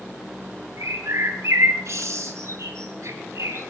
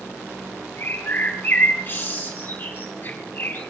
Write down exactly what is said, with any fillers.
(no speech)